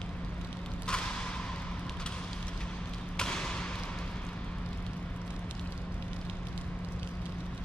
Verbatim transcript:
(no speech)